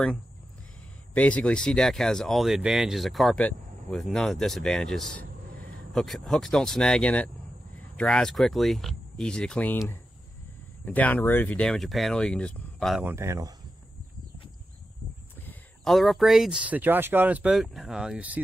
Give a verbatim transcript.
Basically, SeaDek has all the advantages of carpet with none of the disadvantages. Hook, hooks don't snag in it, dries quickly, easy to clean, and down the road if you damage a panel, you can just buy that one panel. Other upgrades that Josh got on his boat, uh, you see